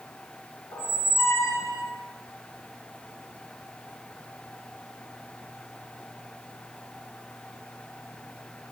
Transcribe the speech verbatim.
(no speech)